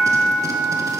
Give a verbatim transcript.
(no speech)